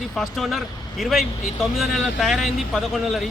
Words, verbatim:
first owner ఇరవై తొమ్మిదో నెలలు తయారైంది, పదకొండు నెలల